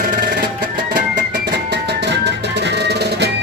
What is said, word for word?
(no speech)